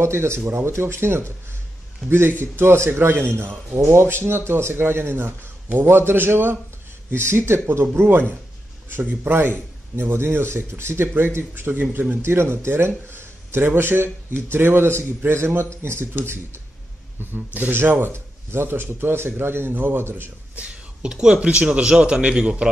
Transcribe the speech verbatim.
и да си го работи општината. Бидејќи тоа се граѓани на оваа општина, тоа се граѓани на оваа држава и сите подобрувања што ги прави невладиниот сектор, сите проекти што ги имплементира на терен, требаше и треба да се ги преземат институциите, државата, затоа што тоа се граѓани на оваа држава. Од која причина државата не би го правила?